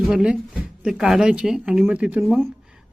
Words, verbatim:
भरले ते काढायचे आणि मग तिथून मग